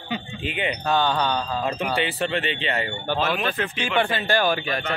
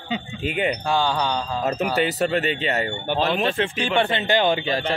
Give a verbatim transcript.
ठीक है। हाँ हाँ हाँ और तुम तेईस सौ रुपए दे के आए हो, ऑलमोस्ट फिफ्टी परसेंट है और क्या।